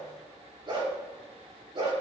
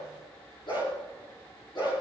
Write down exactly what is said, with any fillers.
(no speech)